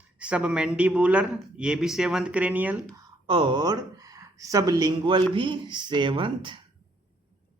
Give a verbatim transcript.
submandibular ये भी seventh cranial, और सबलिंगुअल भी सेवंथ